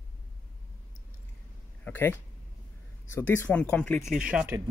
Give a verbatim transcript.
Okay, so this one completely shattered.